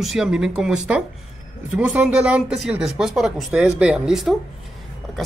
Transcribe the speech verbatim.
Miren cómo está. Estoy mostrando el antes y el después para que ustedes vean. ¿Listo?